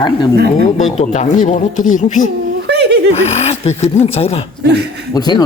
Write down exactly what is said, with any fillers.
อันเดิมโอ้ใบตัวกลางนี่บอลลอตเตอรี่ลูกพี่ไปขึ้นเงินใส่ละ